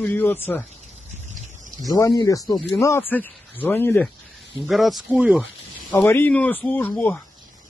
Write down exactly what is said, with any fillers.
Рвется. Звонили сто двенадцать, звонили в городскую аварийную службу.